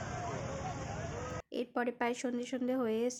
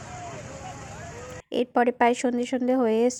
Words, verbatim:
এরপরে প্রায় সন্ধে সন্ধে হয়ে এসছে।